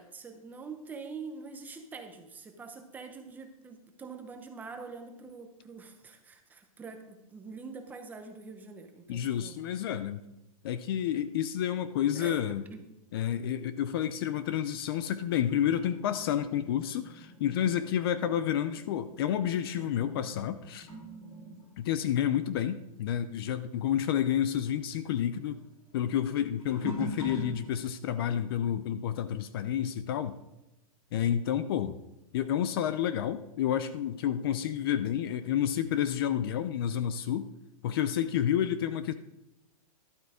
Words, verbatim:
Você não tem, não existe tédio. Você passa tédio de, tomando banho de mar, olhando pro, pro, pra linda paisagem do Rio de Janeiro. Então, Justo, tipo, mas velho, é que isso daí é uma coisa. é, eu, eu falei que seria uma transição, só que, bem, primeiro eu tenho que passar no concurso, então isso aqui vai acabar virando, tipo, é um objetivo meu passar, porque assim, ganha muito bem, né? Já, como eu te falei, ganha os seus vinte e cinco líquidos, pelo que eu, fe- pelo que eu conferi ali de pessoas que trabalham pelo, pelo portal Transparência e tal. É, então, pô, eu- é um salário legal. Eu acho que que eu consigo viver bem. Eu eu não sei o preço de aluguel na Zona Sul, porque eu sei que o Rio ele tem uma, que-